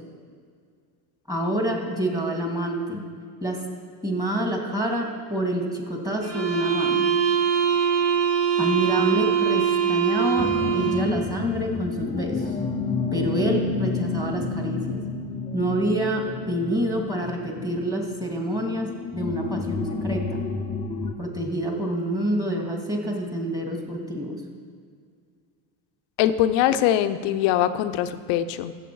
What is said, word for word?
Ahora llegaba el amante, lastimada la cara por el chicotazo de una mano. Admirable restañaba ella la sangre con sus besos, pero él rechazaba las caricias. No había venido para repetir las ceremonias de una pasión secreta, protegida por un mundo de hojas secas y senderos furtivos. El puñal se entibiaba contra su pecho.